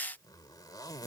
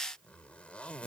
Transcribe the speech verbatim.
(no speech)